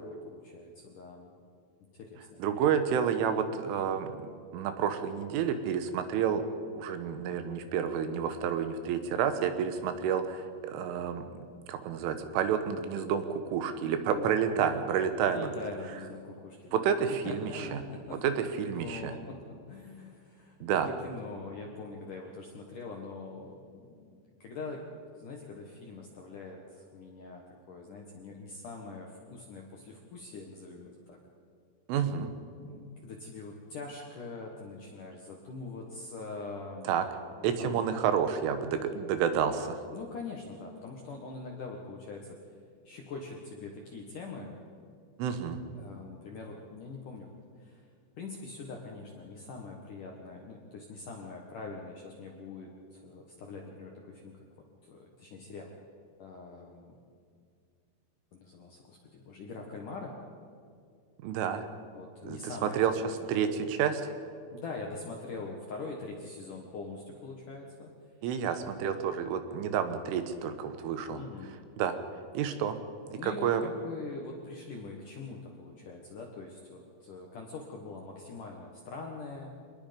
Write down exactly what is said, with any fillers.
получается, да. Интересно. Другое дело, я вот э, на прошлой неделе пересмотрел, уже, наверное, не в первый, не во второй, не в третий раз, я пересмотрел, э, как он называется, «Полет над гнездом кукушки» или «Пролетаю», «Пролетаю». Вот это фильмище, вот это фильмище. Это Да, кино, я помню, когда я его тоже смотрел, но когда, знаете, когда фильм оставляет меня такое, знаете, не, не самое вкусное послевкусие, назовем это так, мгм. когда тебе вот тяжко, ты начинаешь задумываться, Так, этим он и хорош, я бы дог- догадался. ну, конечно, да, потому что он, он иногда, вот, получается, щекочет тебе такие темы, Мгм. э, например, вот, я не помню, в принципе, сюда, конечно, не самое приятное, ну, то есть не самое правильное сейчас мне будет э, вставлять, например, такой фильм, как вот, э, точнее, сериал. ам, Как он назывался, господи боже, «Игра в кальмара». Да. Вот, не Ты самое смотрел сейчас приятное. третью часть? Да, я досмотрел второй и третий сезон полностью, получается. И я смотрел тоже, вот недавно третий только вот вышел. Мгм. Да. И что? И Ну и вот какое... как бы вот пришли мы к чему-то, получается, да, то есть вот э, концовка была максимально странная,